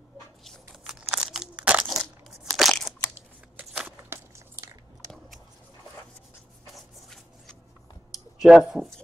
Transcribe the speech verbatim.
Jeff,